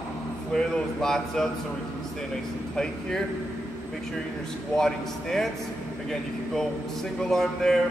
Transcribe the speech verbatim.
Flare those lats out so we can stay nice and tight here. Make sure you're in your squatting stance. Again, you can go single arm there,